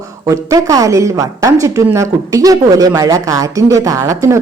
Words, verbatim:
ഒറ്റക്കാലിൽ വട്ടം ചുറ്റുന്ന കുട്ടിയെ പോലെ മഴ കാറ്റിന്റെ താളത്തിനൊത്ത്